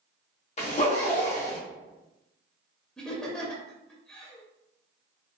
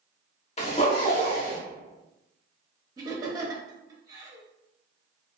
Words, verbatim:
(no speech)